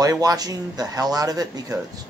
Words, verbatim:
enjoy watching the hell out of it because